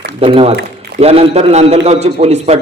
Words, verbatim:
धन्यवाद. यानंतर नांदलगावचे पोलीस पाटील